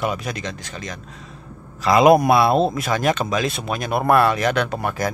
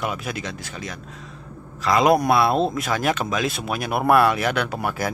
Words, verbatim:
kalau bisa diganti sekalian. Kalau mau misalnya kembali semuanya normal ya, dan pemakaian